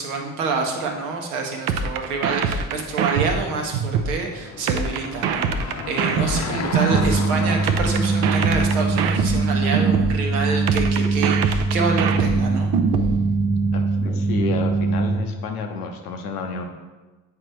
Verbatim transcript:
se van para la basura, ¿no? O sea, si nuestro rival, nuestro aliado más fuerte se debilita, ¿no? Eh, no sé cómo tal España, qué percepción tenga de Estados Unidos de ser un aliado, un rival, qué, qué, qué, qué valor tenga, ¿no? Sí, al final en España, como estamos en la Unión